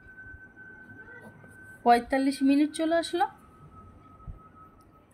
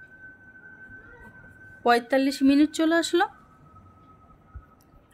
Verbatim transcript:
পঁয়তাল্লিশ মিনিট চলে আসলো।